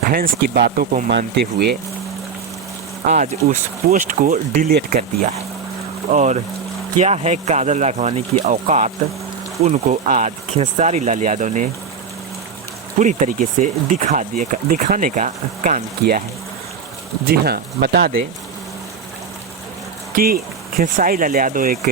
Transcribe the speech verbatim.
Friends की बातों को मानते हुए आज उस पोस्ट को डिलीट कर दिया है। और क्या है काजल राघवानी की औकात, उनको आज खेसारी लाल यादव ने पूरी तरीके से दिखा दिया दिखाने का काम किया है। जी हाँ, बता दें कि खेसारी लाल यादव एक